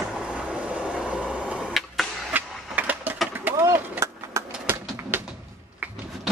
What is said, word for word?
(no speech)